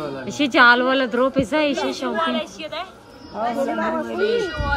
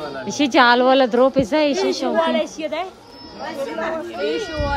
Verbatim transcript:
अशी जाल वाला ड्रॉप ऐसा ऐसे शॉपिंग